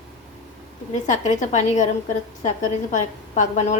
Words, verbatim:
इकडे साखरेचं पाणी गरम करत साखरेचं पा पाक बनवायला